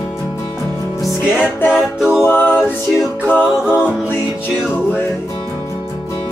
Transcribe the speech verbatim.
I'm scared that the waters you call home lead you away.